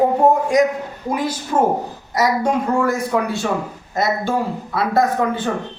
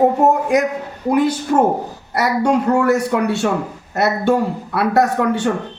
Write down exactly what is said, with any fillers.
Oppo F উনিশ pro একদম flawless condition, একদম আনটাচ কন্ডিশন,